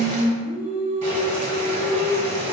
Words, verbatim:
(no speech)